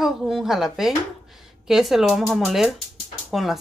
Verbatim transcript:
Un jalapeño que ese lo vamos a moler con la